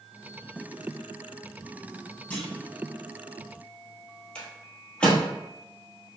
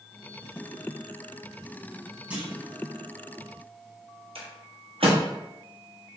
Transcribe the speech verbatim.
(no speech)